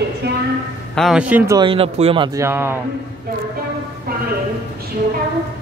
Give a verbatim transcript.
啊，新左营的朋友嘛，这样。